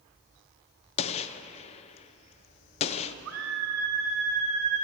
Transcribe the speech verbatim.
(no speech)